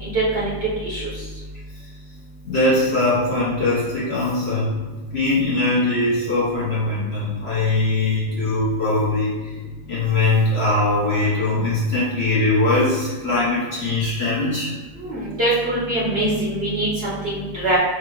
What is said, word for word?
interconnected issues. That's a fantastic answer. Clean energy is so fundamental. I do probably invent a way to instantly reverse climate change damage. Hmm, that could be amazing. We need something